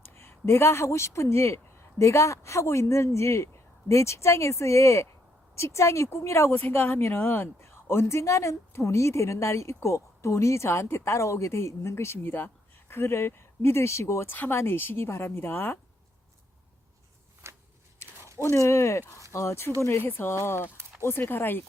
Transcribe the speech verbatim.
내가 하고 싶은 일, 내가 하고 있는 일, 내 직장에서의 직장이 꿈이라고 생각하면은 언젠가는 돈이 되는 날이 있고 돈이 저한테 따라오게 돼 있는 것입니다. 그거를 믿으시고 참아내시기 바랍니다. 오늘 어, 출근을 해서 옷을 갈아입고